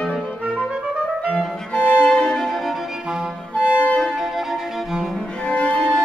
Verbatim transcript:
(no speech)